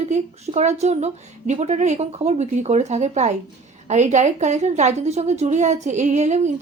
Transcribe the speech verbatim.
করার জন্য রিপোর্টাররা এরকম খবর বিক্রি করে থাকে প্রায়। আর এই ডাইরেক্ট কানেকশন রাজনীতির সঙ্গে জড়িয়ে আছে এই রিয়েল